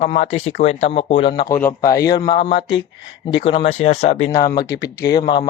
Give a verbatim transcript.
Kamatik, si kwenta mo kulang na kulang pa. Yun mga kamatik, hindi ko naman sinasabi na magtipid kayo mga